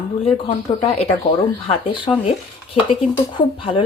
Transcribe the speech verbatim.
তান্দুলের ঘন্টটা এটা গরম ভাতের সঙ্গে খেতে কিন্তু খুব ভালো